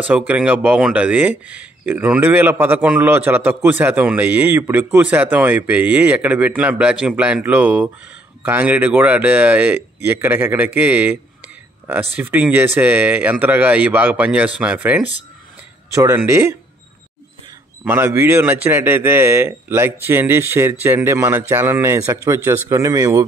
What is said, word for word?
సౌకర్యంగా బాగుంటుంది. రెండు వేల పదకొండులో చాలా తక్కువ శాతం ఉన్నాయి, ఇప్పుడు ఎక్కువ శాతం అయిపోయి ఎక్కడ పెట్టినా బ్లాచింగ్ ప్లాంట్లు కాంక్రీట్ కూడా ఎక్కడికెక్కడికి షిఫ్టింగ్ చేసే యంత్రంగా ఇవి బాగా పనిచేస్తున్నాయి ఫ్రెండ్స్. చూడండి, మన వీడియో నచ్చినట్టయితే లైక్ చేయండి, షేర్ చేయండి, మన ఛానల్ని సబ్స్క్రైబ్ చేసుకోండి. మీ